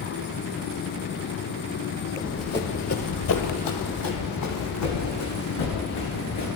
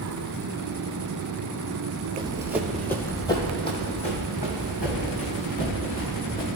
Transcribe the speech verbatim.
(no speech)